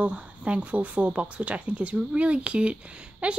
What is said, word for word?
Thankful for box, which I think is really cute. And it's